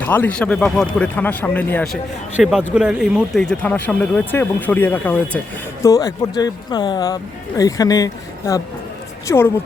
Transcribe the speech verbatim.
ঢাল হিসাবে ব্যবহার করে থানার সামনে নিয়ে আসে। সেই বাসগুলো এই মুহূর্তে এই যে থানার সামনে রয়েছে এবং সরিয়ে রাখা হয়েছে। তো এক পর্যায়ে এইখানে চরম